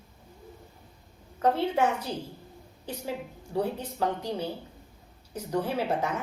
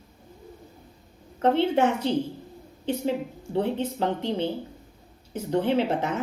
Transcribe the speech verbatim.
कबीरदास जी इसमें दोहे की इस पंक्ति में, इस दोहे में बताना